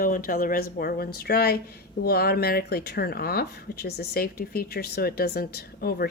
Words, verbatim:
until the reservoir runs dry. It will automatically turn off, which is a safety feature so it doesn't overheat.